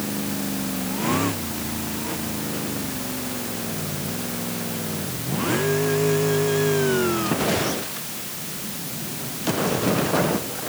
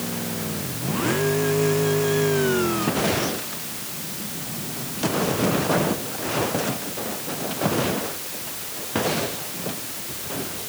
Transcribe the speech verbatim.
(no speech)